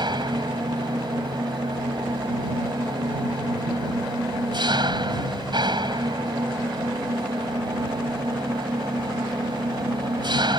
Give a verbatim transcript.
(no speech)